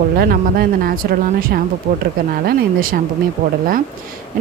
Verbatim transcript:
போடல. நம்ம தான் இந்த நேச்சுரலான ஷாம்பு போட்டிருக்கனால நான் இந்த ஷாம்புமே போடலை.